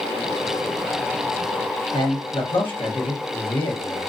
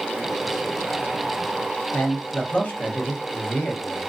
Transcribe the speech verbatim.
And the first category is vehicle.